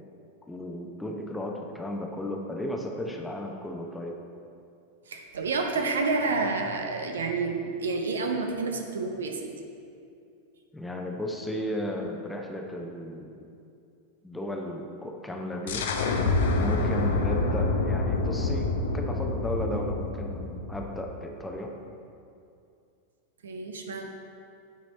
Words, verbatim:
بدون اجراءات والكلام ده كله، فليه ما سافرش العالم كله طيب؟ طب ايه اكتر حاجة يعني يعني ايه اول مكان نفسك تروحه يا سيدي؟ يعني بصي، برحلة الدول كاملة دي ممكن نبدأ. يعني بصي، ممكن ناخد دولة دولة. ممكن أبدأ بإيطاليا. اوكي، اشمعنى؟